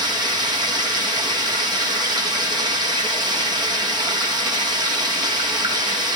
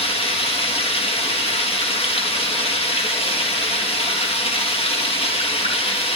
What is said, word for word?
(no speech)